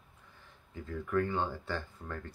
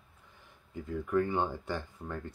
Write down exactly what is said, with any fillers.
give you a green light of death for maybe